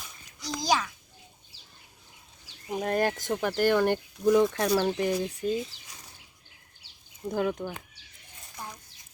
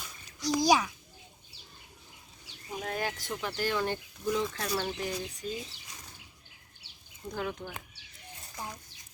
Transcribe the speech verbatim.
ইয়া আমরা একশো পাতে অনেকগুলো খারমান পেয়ে গেছি। ধরো তো